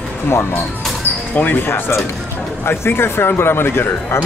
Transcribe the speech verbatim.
Come on, Mom. twenty-four seven. I think I found what I'm gonna get her. I'm